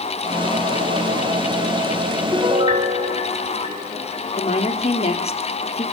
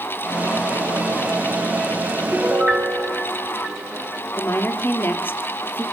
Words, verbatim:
The minor key next.